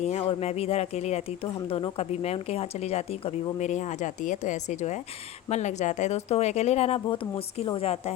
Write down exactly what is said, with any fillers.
हैं और मैं भी इधर अकेली रहती तो हम दोनों, कभी मैं उनके यहाँ चली जाती हूँ, कभी वो मेरे यहाँ आ जाती है, तो ऐसे जो है मन लग जाता है। दोस्तों अकेले रहना बहुत मुश्किल हो जाता है।